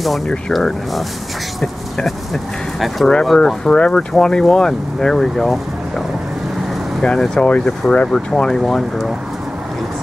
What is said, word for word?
on your shirt, huh? forever, forever twenty-one. There we go. So, and it's always a forever twenty-one girl.